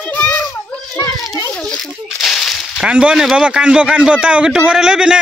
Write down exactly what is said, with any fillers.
কানবো নে বাবা কানবো কানবো তাও একটু পরে লইবি না